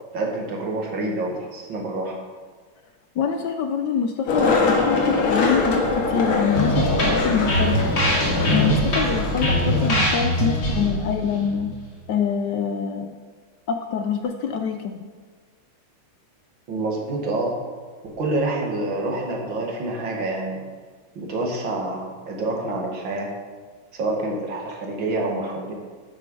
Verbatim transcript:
تقدم تجربة فريدة وتحسسنا بالراحة. وانا شايفة برضه ان السفر بيعلمك حاجات كتير، يعني مثلا الثقافات المختلفة، يعني السفر بيخلك برضه انك تعرف ناس عن العالم آه، اكتر، مش بس الاماكن. مظبوط اه. وكل رحلة رحلة بتغير فينا حاجة يعني، بتوسع إدراكنا عن الحياة، سواء كانت رحلة خارجية أو محلية.